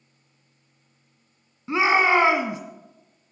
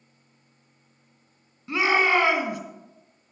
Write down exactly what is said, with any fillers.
Loose!